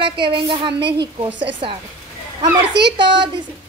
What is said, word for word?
Para que vengas a México, César. Amorcito, dice.